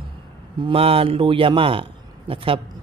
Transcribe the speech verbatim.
มารุยามะนะครับ